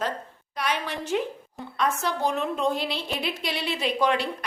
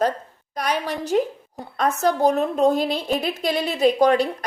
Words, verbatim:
तर काय म्हणजे असं बोलून रोहिणी एडिट केलेली रेकॉर्डिंग